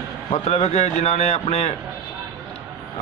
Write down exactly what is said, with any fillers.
मतलब कि जिन्होंने अपने